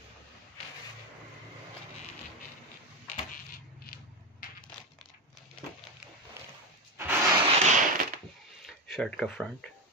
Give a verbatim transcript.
Shirt का front.